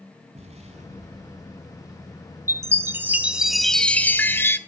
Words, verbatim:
(no speech)